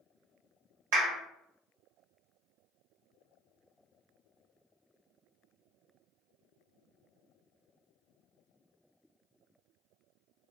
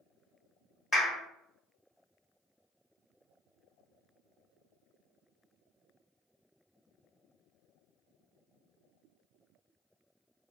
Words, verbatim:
(no speech)